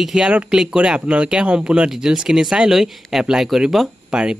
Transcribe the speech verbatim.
ইয়াৰত click কৰি আপোনালোকে সম্পূৰ্ণ ডিটেইলছখিনি চাই লৈ এপ্লাই কৰিব পাৰিব